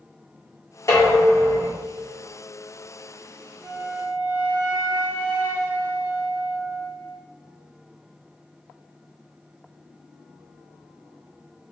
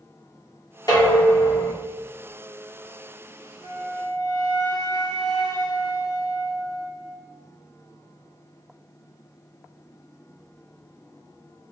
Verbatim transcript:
(no speech)